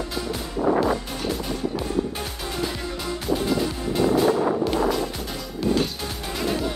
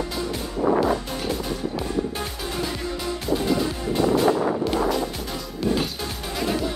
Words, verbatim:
(no speech)